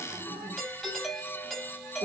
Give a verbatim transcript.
(no speech)